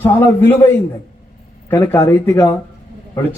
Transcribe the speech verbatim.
చాలా విలువైంది కనుక ఆ రీతిగా వాళ్ళు